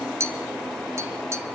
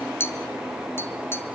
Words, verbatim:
(no speech)